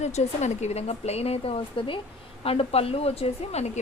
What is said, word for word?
వచ్చేసి మనకి ఈ విధంగా ప్లెయిన్ అయితే వస్తుంది. అండ్ పళ్ళు వచ్చేసి మనకి